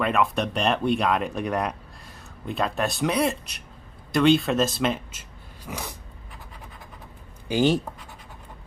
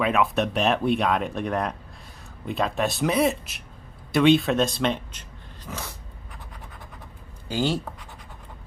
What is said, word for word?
right off the bat, we got it. Look at that. We got the Smash. Three for the Smash. Eight.